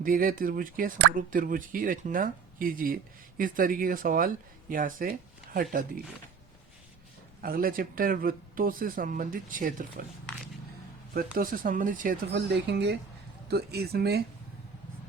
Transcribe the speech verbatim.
दिए गए त्रिभुज के समरूप त्रिभुज की रचना कीजिए। इस तरीके का सवाल यहाँ से हटा दिए गए। अगला चैप्टर है वृत्तों से संबंधित क्षेत्रफल। वृत्तों से संबंधित क्षेत्रफल देखेंगे तो इसमें